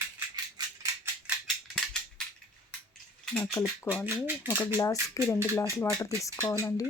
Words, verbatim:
కలుపుకోవాలి. ఒక గ్లాస్కి రెండు గ్లాసులు వాటర్ తీసుకోవాలండి.